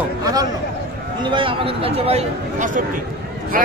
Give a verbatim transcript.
আঠান্ন উনি ভাই আমাদের কাছে ভাই সাতষট্টি।